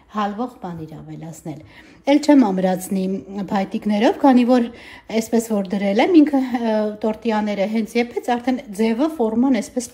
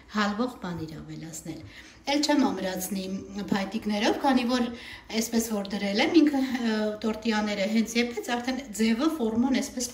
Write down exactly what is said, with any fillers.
հալվող պանիր ավելացնել։ Էլ չեմ ամրացնի փայտիկներով, քանի որ այսպես որ դրել եմ, ինքը տորտիաները հենց եփեց, արդեն ձևը, ֆորման այսպես